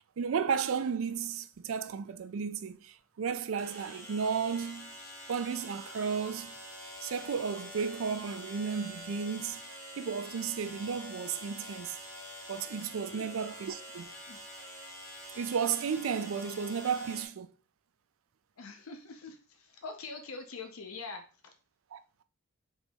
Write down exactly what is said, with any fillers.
You know, when passion leads without compatibility, red flags are ignored, boundaries are crossed, circle of breakup and reunion begins. People often say the love was intense, but it was never peaceful. It was intense, but it was never peaceful. Okay, okay, okay, okay. Yeah.